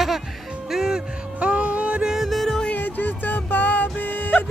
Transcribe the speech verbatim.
Oh, that little head just a bobbing.